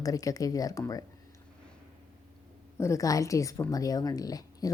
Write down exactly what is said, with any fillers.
കറിക്കൊക്കെ ഇത് ചേർക്കുമ്പോൾ ഒരു കാൽ ടീസ്പൂൺ മതിയാവും. കണ്ടില്ലേ?